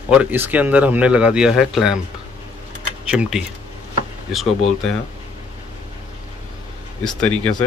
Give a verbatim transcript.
और इसके अंदर हमने लगा दिया है क्लैंप, चिमटी जिसको बोलते हैं, इस तरीके से